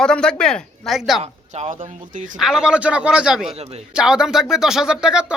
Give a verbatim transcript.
দাম থাকবে না একদম চাওয়া দাম বলতে কিছু আলাপ আলোচনা করা যাবে চাওয়া দাম থাকবে দশ হাজার টাকা